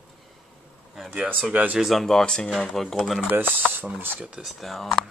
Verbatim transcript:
And yeah, so guys, here's the unboxing of uh, Golden Abyss. Let me just get this down.